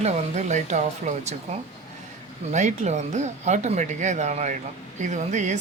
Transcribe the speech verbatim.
இதில் வந்து லைட்டை ஆஃபில் வச்சுக்கும். நைட்டில் வந்து ஆட்டோமேட்டிக்காக இது ஆன் ஆகிடும். இது வந்து ஏசி